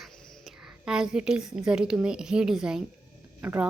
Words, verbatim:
as it is जरी तुम्ही ही design draw